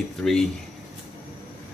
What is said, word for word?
three